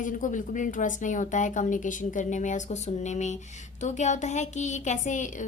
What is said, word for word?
जिनको बिल्कुल भी इंटरेस्ट नहीं होता है कम्युनिकेशन करने में या उसको सुनने में, तो क्या होता है कि कैसे